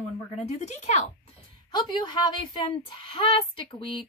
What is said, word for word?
when we're going to do the decal. Hope you have a fantastic week.